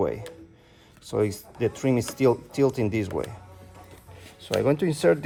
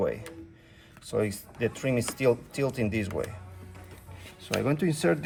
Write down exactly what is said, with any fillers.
way. So it's, the trim is still tilting this way. So I'm going to insert